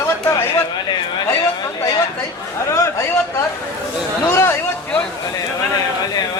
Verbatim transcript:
ಐವತ್ತೊಂದು ಐವತ್ತೈದು ಐವತ್ತಾರು ನೂರ ಐವತ್ತೇಳು